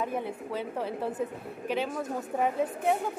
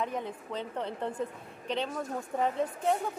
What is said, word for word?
Les cuento, entonces queremos mostrarles qué es lo que